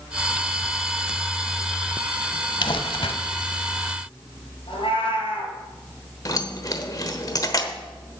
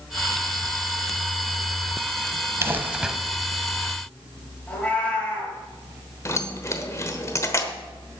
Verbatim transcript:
(no speech)